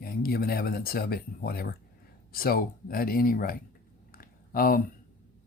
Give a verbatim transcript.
and giving evidence of it and whatever. So at any rate, um,